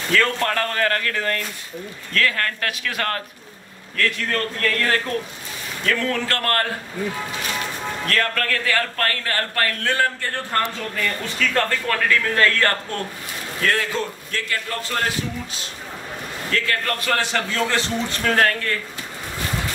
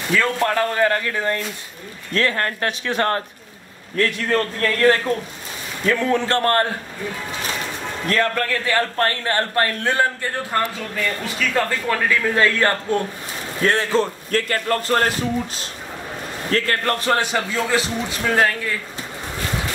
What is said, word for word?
ये उपाड़ा वगैरह के डिजाइन, ये हैंड टच के साथ ये चीजें होती हैं। ये देखो ये मून का माल, ये आप कहते हैं अल्पाइन, अल्पाइन लिलन के जो थान्स होते हैं उसकी काफी क्वांटिटी मिल जाएगी आपको। ये देखो ये कैटलॉग्स वाले सूट्स, ये कैटलॉग्स वाले सर्दियों के सूट्स मिल जाएंगे।